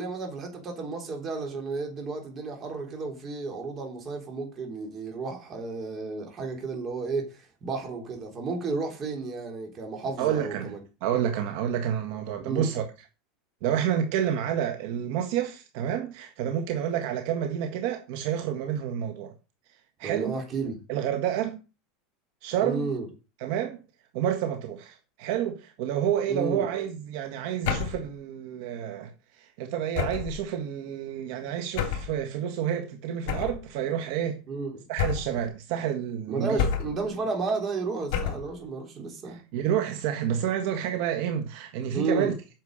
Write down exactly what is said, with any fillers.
زي مثلا في الحته بتاعت المصيف دي، علشان إيه دلوقتي الدنيا حر كده وفي عروض على المصايف، فممكن يروح آه، حاجه كده اللي هو ايه، بحر وكده. فممكن يروح فين يعني كمحافظه اقول لك او انا كمكان؟ اقول لك انا اقول لك انا الموضوع ده، بص مم. أقولك. لو احنا هنتكلم على المصيف، تمام، فانا ممكن اقول لك على كام مدينه كده مش هيخرج ما بينهم الموضوع. حلو. اه احكي لي. الغردقه، شرم، امم. تمام، ومرسى مطروح. حلو. ولو هو ايه لو هو امم. عايز يعني عايز يشوف ال ابتدى ايه عايز يشوف ال يعني عايز يشوف فلوسه وهي بتترمي في الارض، فيروح ايه امم. الساحل الشمالي، الساحل ما ده مش المريخ. ده مش فارق معاه، ده يروح الساحل يا باشا، ما يروحش لسه. يروح الساحل. بس انا عايز اقول حاجه بقى ايه، ان في كمان امم.